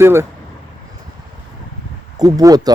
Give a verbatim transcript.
Кубота